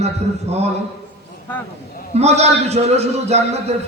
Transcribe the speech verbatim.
জান্নাতের ফল মজার বিষয় হলো শুধু জান্নাতের